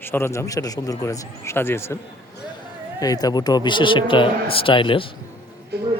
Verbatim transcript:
সরঞ্জাম সেটা সুন্দর করে সাজিয়েছেন। এই তাঁবুটাও বিশেষ একটা স্টাইলের।